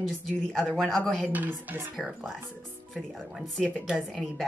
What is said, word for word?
and just do the other one. I'll go ahead and use this pair of glasses for the other one, see if it does any better.